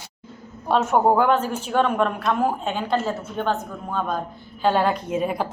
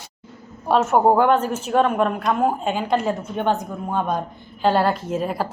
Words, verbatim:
অল্প কোকা বাজি করছি গরম গরম খামো এখন কালিয়া দুপুরে বাজি করবো আবার হেলা রাখিয়ে রে